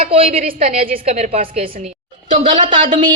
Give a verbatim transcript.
कोई भी रिश्ता नहीं है जिसका मेरे पास केस नहीं है। तो गलत आदमी